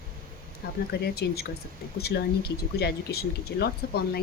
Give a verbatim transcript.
अपना career change कर सकते हैं, कुछ लर्निंग कीजिए, कुछ एजुकेशन कीजिए, लॉट्स ऑफ ऑनलाइन